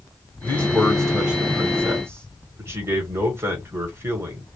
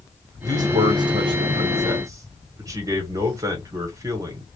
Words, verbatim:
These words touched the princess, but she gave no vent to her feeling,